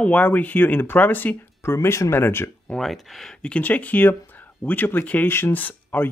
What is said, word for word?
While we're here in the privacy permission manager, all right, you can check here which applications are